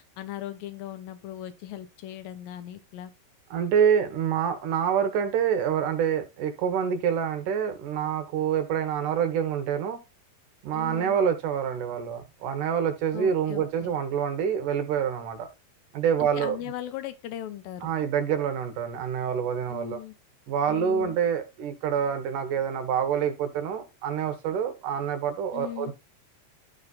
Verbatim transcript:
అనారోగ్యంగా ఉన్నప్పుడు వచ్చి హెల్ప్ చేయడం గాని ఇట్లా? అంటే మా నా వరకంటే ఎవరు అంటే ఎక్కువ మందికెలా అంటే నాకు ఎప్పుడైనా అనారోగ్యంగా ఉంటేనో మా అన్నయ్య హ్మ్. వాళ్ళొచ్చేవారండి వాళ్ళు. అన్నయ్య వాళ్ళొచ్చేసి ఓకే. ఓకే. రూమ్‌కొచ్చేసి వంటలు వండి వెళ్ళిపోయారనమాట. అంటే ఓకే. వాళ్ళు అన్నయ్య వాళ్ళు గూడా ఇక్కడే ఉంటారు. ఆ! ఈ దగ్గరలోనే ఉంటారండి. అన్నయ్య వాళ్ళు, వదిన వాళ్ళు. హ్మ్. వాళ్ళు హ్మ్. అంటే ఇక్కడ అంటే నాకేదైనా బాగోలేకపోతేనో అన్నయ్య వస్తాడు. ఆ అన్నయ్య పాటు వ హ్మ్. వద్